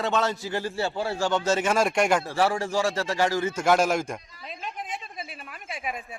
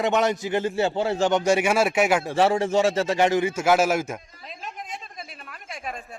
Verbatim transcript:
अठरा बाळांची गल्लीतल्या पोरांची जबाबदारी घेणार काय घाट दारोडे जोरात त्या गाडीवर इथं गाड्या लावत्या.